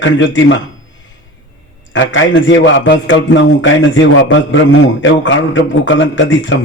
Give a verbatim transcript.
ખંડજ્યોતિમાં આ કાંઈ નથી એવો આભાસ કલ્પના હું, કાંઈ નથી એવો આભાસ બ્રહ્મ હું, એવું કાળું ટપકું કલંક કદી સમ